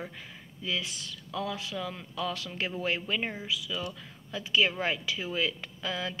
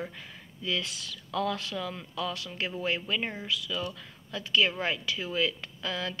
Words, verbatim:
this awesome, awesome giveaway winner. So let's get right to it. Uh,